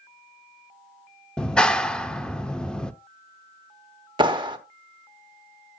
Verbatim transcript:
(no speech)